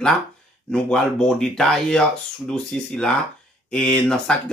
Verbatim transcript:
là, nous allons bon détail sous dossier si là et dans ça